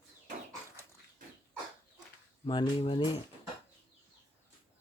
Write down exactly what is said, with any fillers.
มานี่มานี่